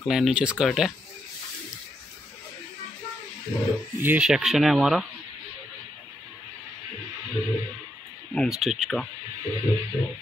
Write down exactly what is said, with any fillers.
Line नीचे skirt है। ये सेक्शन है हमारा ऑन स्टिच का।